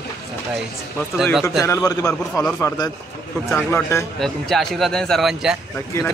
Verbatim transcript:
मस्त YouTube channel वरती भरपूर फॉलोअर्स वाढतायत, खूप चांगलं वाटतंय तुमच्या आशीर्वादाने सर्वांच्या. नक्की.